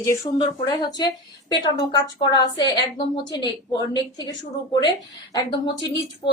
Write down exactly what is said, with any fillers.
যে সুন্দর করে হচ্ছে পেটানো কাজ করা আছে, একদম হচ্ছে নেক নেক থেকে শুরু করে একদম হচ্ছে নিচ